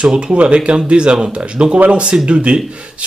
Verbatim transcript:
se retrouve avec un désavantage. Donc on va lancer deux dés.